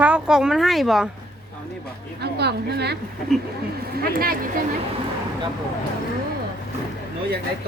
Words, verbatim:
เขาเอากล่องมันให้บ่เอานี่บ่เอากล่องใช่ไหมท่านได้อยู่ใช่ไหมครับผมหนูอยากได้